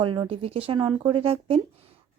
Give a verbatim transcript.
All notification on করে রাখবেন।